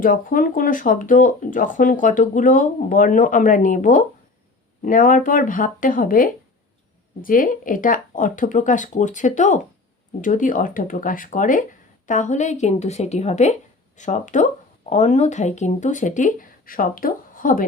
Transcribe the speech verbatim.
যখন কোনো শব্দ যখন কতগুলো বর্ণ আমরা নেব, নেওয়ার পর ভাবতে হবে যে এটা অর্থ প্রকাশ করছে তো। যদি অর্থ প্রকাশ করে তাহলেই কিন্তু সেটি হবে শব্দ, অন্যথায় কিন্তু সেটি শব্দ হবে